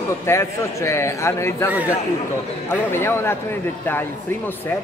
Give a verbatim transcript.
Terzo, cioè ha analizzato già tutto. Allora vediamo un attimo nei dettagli. Il primo set